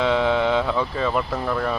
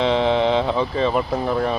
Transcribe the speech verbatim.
okay വട്ടം കറങ്ങാൻ